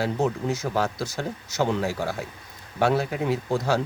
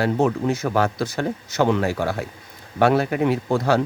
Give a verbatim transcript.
Board উনিশশো বাহাত্তর সালে সমন্বয় করা হয়। বাংলা একাডেমির প্রধান